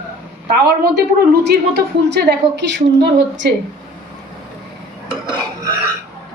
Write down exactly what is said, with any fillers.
তাওয়ার মধ্যে পুরো লুচির মতো ফুলছে, দেখো কি সুন্দর হচ্ছে।